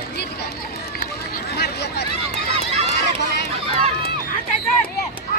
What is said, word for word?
जीत गए, मार दिया।